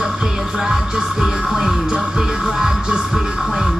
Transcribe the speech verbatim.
Don't be a drag, just be a queen. Don't be a drag, just be a queen.